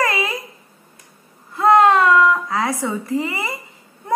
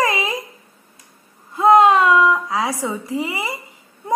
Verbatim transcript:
હા આ સૌથી